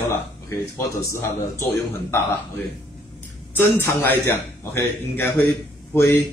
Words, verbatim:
了 ，OK， 或者是它的作用很大啦 ，OK。正常来讲 ，OK， 应该会会